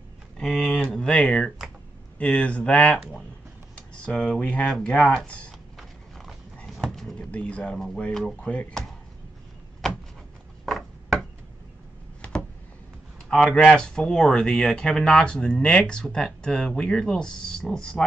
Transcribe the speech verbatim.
And there is that one. So we have got, hang on, let me get these out of my way real quick. Autographs for the uh, Kevin Knox of the Knicks with that uh, weird little, little slide.